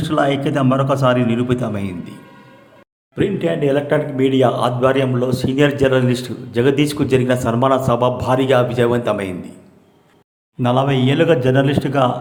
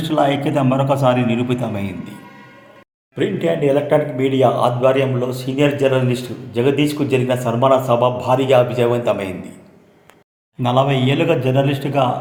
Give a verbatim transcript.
జర్నలిస్టుల ఐక్యత మరొకసారి నిరూపితమైంది. ప్రింట్ అండ్ ఎలక్ట్రానిక్ మీడియా ఆధ్వర్యంలో సీనియర్ జర్నలిస్టు జగదీష్కు జరిగిన సన్మాన సభ భారీగా విజయవంతమైంది. నలభై ఏళ్లుగా జర్నలిస్టుగా